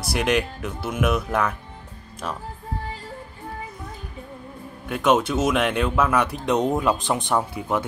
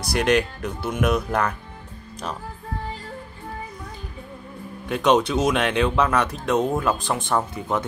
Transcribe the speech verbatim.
xê đê, đường tuner line. Đó. Cái cầu chữ U này nếu bác nào thích đấu lọc song song thì có thể